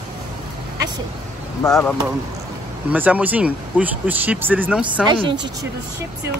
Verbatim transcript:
Achei. Mas mesmo assim, os, os chips, eles não são... A gente tira os chips e os